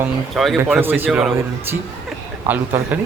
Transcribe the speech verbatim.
সবাইকে পরে পরিচয় করাবো। আলু তরকারি